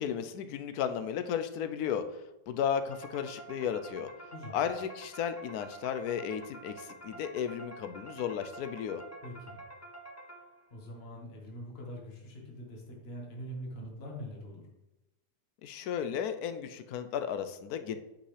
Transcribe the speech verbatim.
kelimesini günlük anlamıyla karıştırabiliyor. Bu da kafa karışıklığı yaratıyor. Hı hı. Ayrıca kişisel inançlar ve eğitim eksikliği de evrimin kabulünü zorlaştırabiliyor. Peki. O zaman evrimi bu kadar güçlü şekilde destekleyen en önemli kanıtlar neler olur? E şöyle, en güçlü kanıtlar arasında